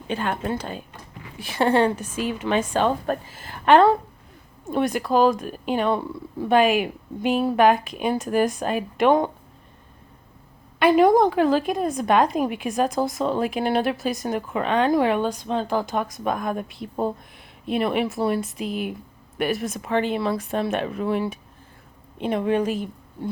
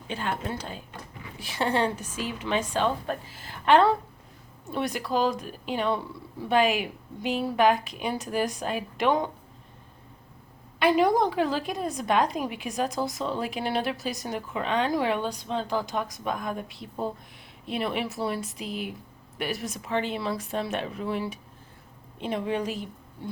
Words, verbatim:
it happened. I deceived myself, but I don't, what was it called, you know, by being back into this, I don't, I no longer look at it as a bad thing, because that's also like in another place in the Quran where Allah subhanahu wa ta'ala talks about how the people, you know, influenced the, it was a party amongst them that ruined, you know, really